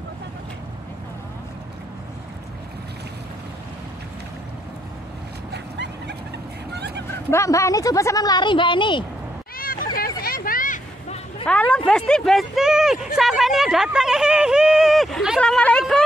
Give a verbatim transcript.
Mbak, Mbak Eni coba sama lari, Mbak Eni. Halo Besti, Besti. Siapa ini yang datang? Hehehe. Assalamualaikum.